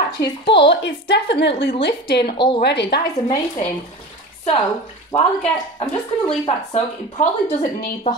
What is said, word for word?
patches, but it's definitely lifting already. That is amazing. So while I get, I'm just going to leave that soak. It probably doesn't need the